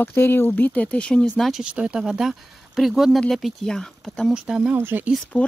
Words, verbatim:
Бактерии убиты, это еще не значит, что эта вода пригодна для питья, потому что она уже испорчена.